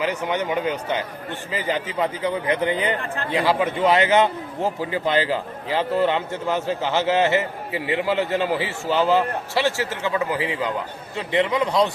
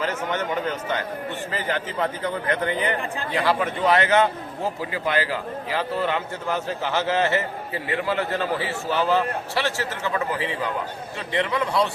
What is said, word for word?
हमारे समाज में बड़ी व्यवस्था है, उसमें जाति पाति का कोई भेद नहीं है। यहाँ पर जो आएगा वो पुण्य पाएगा। यहाँ तो रामचरितमानस में कहा गया है कि निर्मल जन मोहि सुहावा, छल चित्र कपट मोहिनी बावा। जो निर्मल भाव